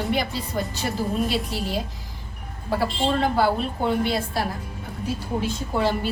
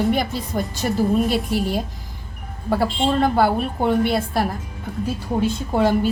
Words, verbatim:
कोळंबी आपली स्वच्छ धुवून घेतलेली आहे बघा. पूर्ण बाऊल कोळंबी असताना अगदी थोडीशी कोळंबी